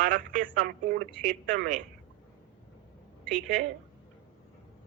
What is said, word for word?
भारत के संपूर्ण क्षेत्र में, ठीक है,